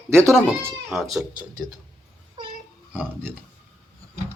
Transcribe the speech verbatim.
देतो ना मग. हां चल चल देतो. हां देतो.